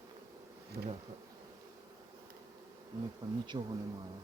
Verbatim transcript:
Бляха. Ну там нічого немає.